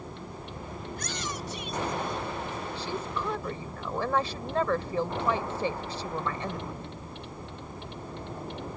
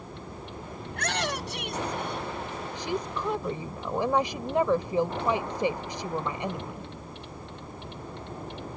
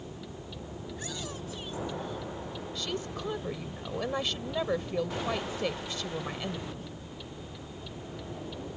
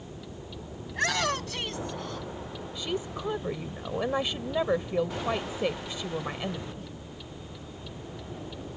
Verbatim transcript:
She's clever, you know, and I should never feel quite safe if she were my enemy.